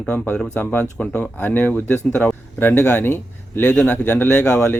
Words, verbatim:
పది రూపాయలు సంపాదించుకుంటాం అనే ఉద్దేశంతో రండి, కానీ లేదు నాకు జనరలే కావాలి,